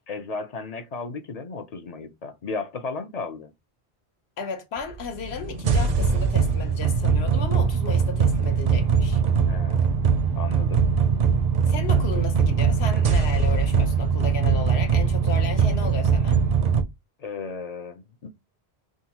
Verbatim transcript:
E zaten ne kaldı ki değil mi otuz Mayıs'ta? Bir hafta falan kaldı. Evet, ben Haziran'ın ikinci haftasında teslim edeceğiz sanıyordum ama otuz Mayıs'ta teslim edilecekmiş. He, anladım. Senin okulun nasıl gidiyor? Sen nelerle uğraşıyorsun okulda genel olarak? En çok zorlayan şey ne oluyor sana? Ee,